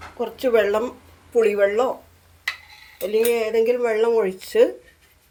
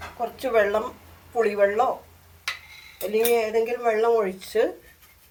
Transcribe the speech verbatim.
കുറച്ച് വെള്ളം, പുളിവെള്ളമോ അല്ലെങ്കിൽ ഏതെങ്കിലും വെള്ളം ഒഴിച്ച്